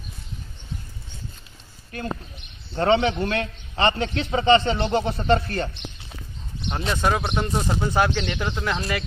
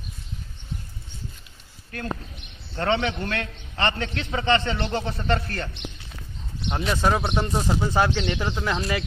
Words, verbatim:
Team घरों में घूमे, आपने किस प्रकार से लोगों को सतर्क किया? हमने सर्वप्रथम तो सरपंच साहब के नेतृत्व में हमने